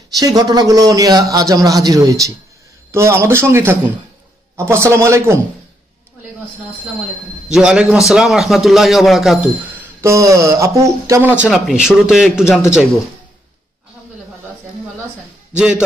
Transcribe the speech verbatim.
সেই ঘটনাগুলো নিয়ে আজ আমরা হাজির হয়েছি। তো আমাদের সঙ্গে থাকুন। আপু আসসালামু আলাইকুম। ওয়ালাইকুম আসসালাম। আসসালামু আলাইকুম। জি ওয়ালাইকুম আসসালাম ওয়া রাহমাতুল্লাহি ওয়া বারাকাতুহু। তো আপু কেমন আছেন আপনি? শুরুতে একটু জানতে চাইবো। আলহামদুলিল্লাহ ভালো আছি। আপনি ভালো আছেন? জি।